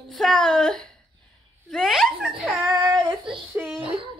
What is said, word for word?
So this is her, this is she.